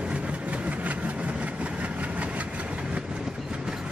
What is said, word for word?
(no speech)